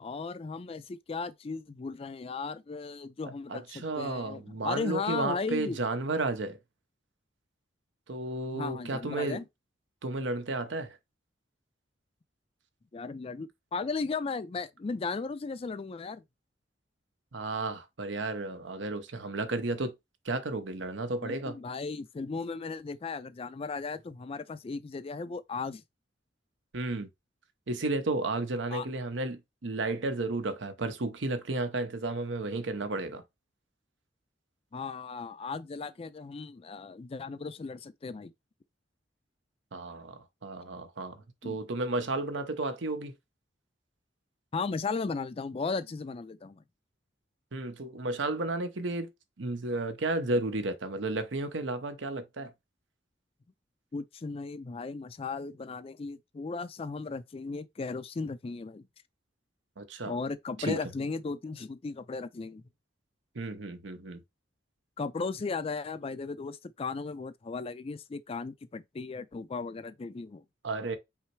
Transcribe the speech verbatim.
और हम ऐसी क्या चीज भूल रहे हैं यार, जो हम रख अच्छा, सकते हैं। मान अरे लो कि हाँ वहां पे भाई। जानवर आ जाए, हाँ तो हाँ, क्या जानवर आ तुम्हें जाए। तुम्हें लड़ते आता है? यार लड़ पागल है क्या? मैं मैं मैं जानवरों से कैसे लड़ूंगा यार? आ पर यार, अगर उसने हमला कर दिया तो क्या करोगे? लड़ना तो पड़ेगा। लेकिन भाई फिल्मों में मैंने देखा है, अगर जानवर आ जाए तो हमारे पास एक ही जरिया है, वो आग। हम्म इसीलिए तो आग जलाने आ, के लिए हमने लाइटर जरूर रखा है, पर सूखी लकड़ियां का इंतजाम हमें वहीं करना पड़ेगा। हाँ, आग जला के अगर हम अ, जानवरों से लड़ सकते हैं भाई। हाँ हाँ हाँ हाँ, तो तुम्हें मशाल बनाते तो आती होगी। हाँ, मशाल में बना लेता हूँ, बहुत अच्छे से बना लेता हूँ भाई। हम्म तो मशाल बनाने के लिए ज- क्या जरूरी रहता है? मतलब लकड़ियों के अलावा क्या लगता है? कुछ नहीं भाई, मशाल बनाने के लिए थोड़ा सा हम रखेंगे, केरोसिन रखेंगे भाई। अच्छा, और कपड़े ठीक है। रख लेंगे, दो तीन सूती कपड़े रख लेंगे। हम्म हम्म हम्म हम्म कपड़ों से याद आया बाय द वे दोस्त, कानों में बहुत हवा लगेगी, इसलिए कान की पट्टी या टोपा वगैरह जो भी हो। अरे